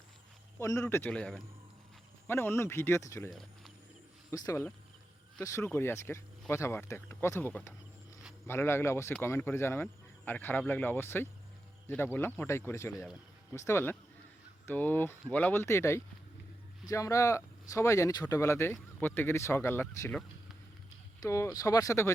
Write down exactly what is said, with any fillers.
অন্য রুটে চলে যাবেন, মানে অন্য ভিডিওতে চলে যাবেন, বুঝতে পারলেন? তো শুরু করি আজকের কথাবার্তা, একটু কথোপকথন। ভালো লাগলে অবশ্যই কমেন্ট করে জানাবেন, আর খারাপ লাগলে অবশ্যই যেটা বললাম ওটাই করে চলে যাবেন, বুঝতে পারলেন? তো বলা বলতে এটাই যে আমরা সবাই জানি ছোটোবেলাতে প্রত্যেকেরই শখ আহ্লাদ ছিল, তো সবার সাথে